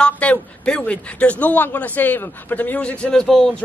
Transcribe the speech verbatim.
Locked out, period. There's no one gonna save him, but the music's in his bones.